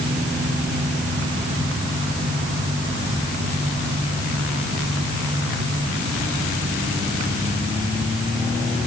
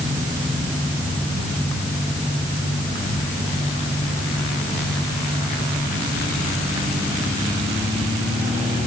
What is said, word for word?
(no speech)